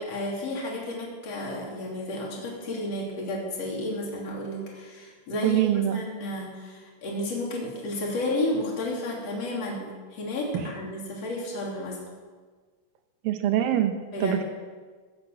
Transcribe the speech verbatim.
آآ في حاجات هناك آه، يعني زي أنشطة كتير هناك بجد، زي إيه مثلًا هاقول لِك، زي قولي لي بقى. مثلًا آه، إن أنتِ ممكن السفاري مختلفة تمامًا هناك عن السفاري في شرم مثلًا، يا سلام! طب بجد.